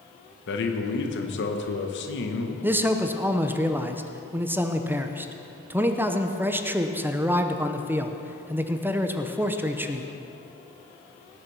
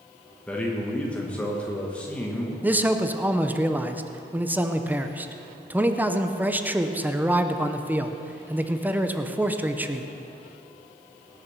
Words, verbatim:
that he believed himself to have seen. This hope was almost realized when it suddenly perished. twenty thousand fresh troops had arrived upon the field, and the Confederates were forced to retreat.